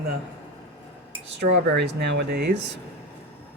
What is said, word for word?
the strawberries nowadays.